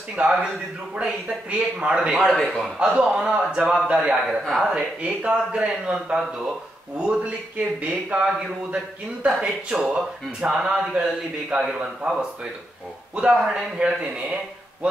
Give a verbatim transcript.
ಆಗಿಲ್ದಿದ್ರು ಕೂಡ ಈತ ಕ್ರಿಯೇಟ್ ಮಾಡಬೇಕು ಮಾಡಬೇಕು ಅದು ಅವನ ಜವಾಬ್ದಾರಿ ಆಗಿರುತ್ತೆ. ಆದ್ರೆ ಏಕಾಗ್ರ ಎನ್ನುವಂತಹದ್ದು ಓದಲಿಕ್ಕೆ ಬೇಕಾಗಿರುವುದಕ್ಕಿಂತ ಹೆಚ್ಚು ಧ್ಯಾನಾದಿಗಳಲ್ಲಿ ಬೇಕಾಗಿರುವಂತಹ ವಸ್ತು ಇದು. ಉದಾಹರಣೆಯನ್ನು ಹೇಳ್ತೇನೆ,